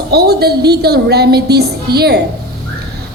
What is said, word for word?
all the legal remedies here.